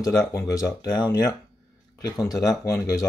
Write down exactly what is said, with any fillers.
onto that one, goes up, down, yeah. Click onto that one, it goes